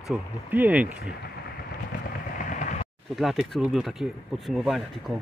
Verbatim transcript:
Co? No pięknie. To dla tych, co lubią takie podsumowania, tylko